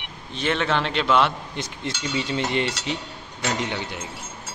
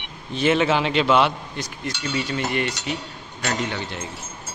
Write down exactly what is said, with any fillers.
ये लगाने के बाद इस इसके बीच में ये इसकी डंडी लग जाएगी।